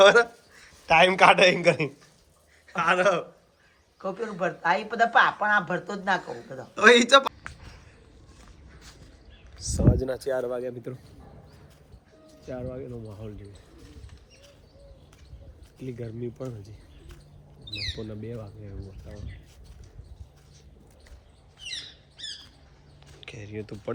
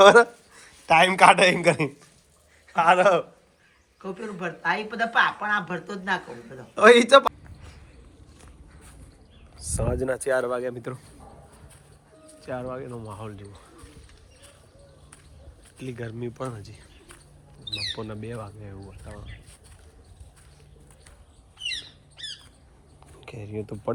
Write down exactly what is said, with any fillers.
time કાઢે એમ કરી હારો કોપીર ભરતા એ બધા પાપણ આ ભરતો જ ના કહું બધા ઓય તો સવાજના ચાર વાગ્યા મિત્રો ચાર વાગ્યાનો માહોલ જુઓ એટલી ગરમી પણ હજી બપોરના બે વાગે એવું વાતાવરણ કેરીઓ તો